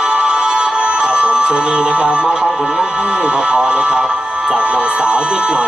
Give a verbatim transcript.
ครับผมช่วงนี้นะครับมาฟังผลงานให้พอๆนะครับจากน้องสาวนิดหน่อย